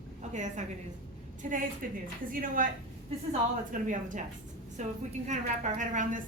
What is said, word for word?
Okay, that's not good news. Today it's good news, because you know what? This is all that's going to be on the test. So if we can kind of wrap our head around this,